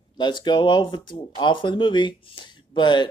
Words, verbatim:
let's go off with, off with the movie. But